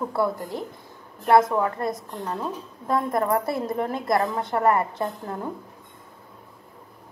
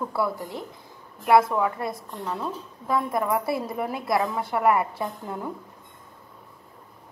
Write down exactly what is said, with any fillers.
Cook అవుతుంది. Glass water వేసుకున్నాను. దాని తర్వాత ఇందులోనే గరం మసాలా యాడ్ చేస్తున్నాను.